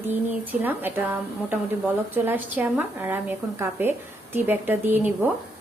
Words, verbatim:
দিয়ে নিয়েছিলাম, এটা মোটামুটি বলক চলে আসছে আমার। আর আমি এখন কাপে টি ব্যাগটা দিয়ে নিব।